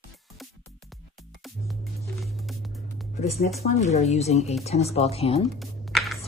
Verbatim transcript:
For this next one, we are using a tennis ball can.